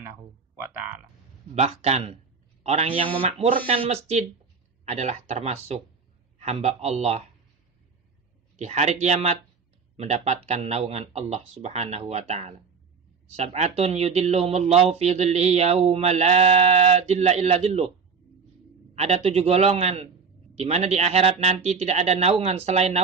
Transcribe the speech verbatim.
wa ta'ala. Bahkan orang yang memakmurkan masjid adalah termasuk hamba Allah di hari kiamat, mendapatkan naungan Allah Subhanahu wa ta'ala. Sab'atun yudilluhumullahu fi dhillihi yauma la dhilla illa dhilluh. Ada tujuh golongan di mana di akhirat nanti tidak ada naungan selain naungan